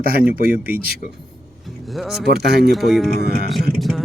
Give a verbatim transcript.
Supportahan nyo po yung page ko. Supportahan nyo po yung mga